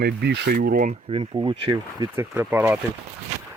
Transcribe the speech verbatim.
Найбільший урон він отримав від цих препаратів.